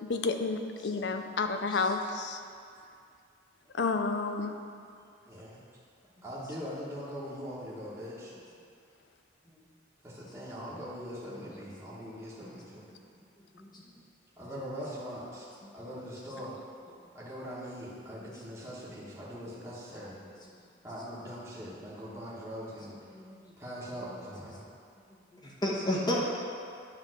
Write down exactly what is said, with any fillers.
be getting, you know, out of the house. Um. Yeah, I'll do. I just don't go where you want me to go, bitch. That's the thing. I don't go where you're expecting me to be. I don't be where you expect me to be. I go to restaurants. I go to the store. I go where I need. I get some necessities. I do what's necessary. Not no dumb shit. Like go buy drugs and pass out.